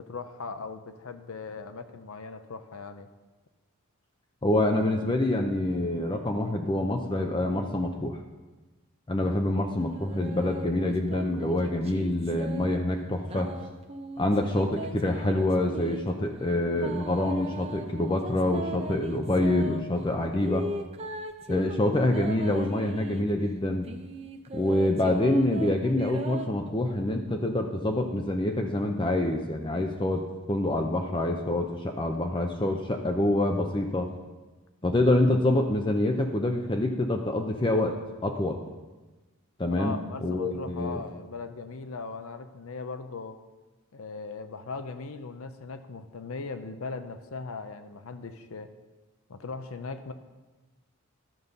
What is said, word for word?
بتروحها او بتحب اماكن معينة تروحها يعني؟ هو انا بالنسبه لي يعني رقم واحد جوه مصر هيبقى مرسى مطروح. انا بحب مرسى مطروح، البلد جميله جدا، جواها جميل، الميه هناك تحفه. عندك شواطئ كتيره حلوه زي شاطئ آه، الغرام وشاطئ كليوباترا وشاطئ الأبيض وشاطئ عجيبه. آه، شواطئها جميله والميه هناك جميله جدا. وبعدين بيعجبني قوي في مرسى مطروح ان انت تقدر تظبط ميزانيتك زي ما انت عايز، يعني عايز تقعد في فندق على البحر، عايز تقعد في شقه على البحر، عايز تقعد في شقه جوه بسيطه. فتقدر انت تظبط ميزانيتك وده بيخليك تقدر تقضي فيها وقت اطول. اه تمام. مرسى مطروح و اه بلد جميلة، وانا عارف ان هي برضو آه، بحرها جميل، والناس هناك مهتمية بالبلد نفسها، يعني محدش ما تروحش هناك